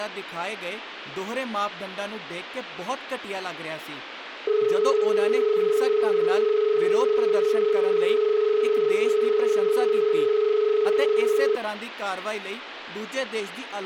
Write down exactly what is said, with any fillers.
ਦਿਖਾਏ ਗਏ ਦੋਹਰੇ ਮਾਪਦੰਡਾਂ ਨੂੰ ਦੇਖ ਕੇ ਬਹੁਤ ਘਟੀਆ ਲੱਗ ਰਿਹਾ ਸੀ ਜਦੋਂ ਉਨ੍ਹਾਂ ਨੇ ਹਿੰਸਕ ਢੰਗ ਨਾਲ ਵਿਰੋਧ ਪ੍ਰਦਰਸ਼ਨ ਕਰਨ ਲਈ ਇੱਕ ਦੇਸ਼ ਦੀ ਪ੍ਰਸ਼ੰਸਾ ਕੀਤੀ ਅਤੇ ਇਸੇ ਤਰ੍ਹਾਂ ਦੀ ਕਾਰਵਾਈ ਲਈ ਦੂਜੇ ਦੇਸ਼ ਦੀ